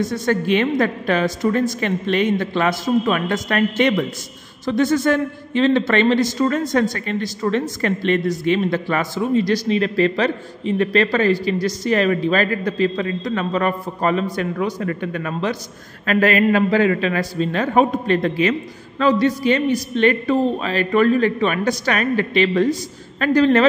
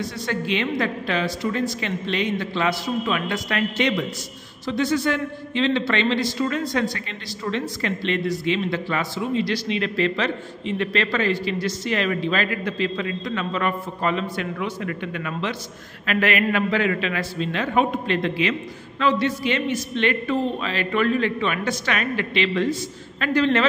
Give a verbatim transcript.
This is a game that uh, students can play in the classroom to understand tables. So this is an, even the primary students and secondary students can play this game in the classroom. You just need a paper. In the paper you can just see I have divided the paper into number of columns and rows and written the numbers, and the end number I written as winner. How to play the game? Now this game is played to, I told you, like to understand the tables, and they will never